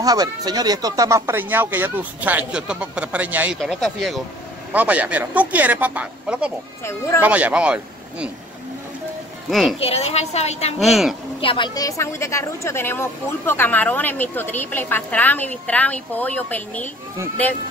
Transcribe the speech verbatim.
Vamos a ver, señor, y esto está más preñado que ya tu chacho, esto es preñadito, no está ciego. Vamos para allá, mira, ¿tú quieres, papá? ¿Me lo como? Seguro. Vamos allá, vamos a ver. Mm. Mm. Quiero dejar saber también mm. que aparte de sándwich de carrucho tenemos pulpo, camarones, mixto triple, pastrami, bistrami, pollo, pernil, mm. de